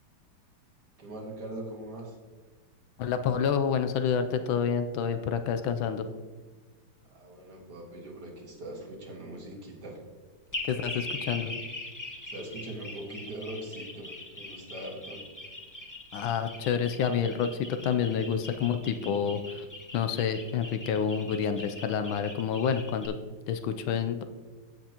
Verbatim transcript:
¿Qué más, Ricardo? ¿Cómo vas? Hola Pablo, bueno saludarte, todo bien, todo bien por acá descansando. Ah, bueno, papi, yo por aquí estaba escuchando musiquita. ¿Qué estás escuchando? Estaba escuchando un poquito de rockcito. Me gusta harto. Ah, chévere, sí, a mí el rockcito también me gusta como tipo, no sé, Enrique Bunbury, Andrés Calamaro, como bueno, cuando te escucho en